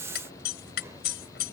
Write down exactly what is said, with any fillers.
(no speech)